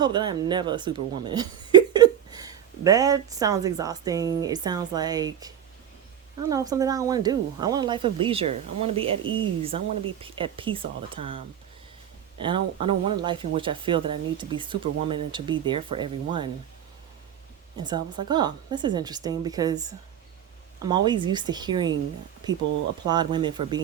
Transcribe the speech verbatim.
hope that I am never a superwoman. That sounds exhausting. It sounds like, I don't know, something I don't want to do. I want a life of leisure. I want to be at ease. I want to be at peace all the time. And I don't, I don't want a life in which I feel that I need to be superwoman and to be there for everyone. And so I was like, oh, this is interesting, because I'm always used to hearing people applaud women for being